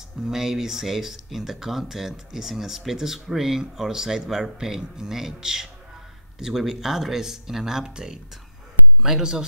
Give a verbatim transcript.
may be saved if the content is in a split screen or sidebar pane in Edge. This will be addressed in an update. Microsoft